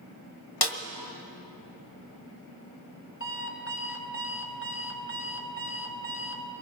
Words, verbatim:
(no speech)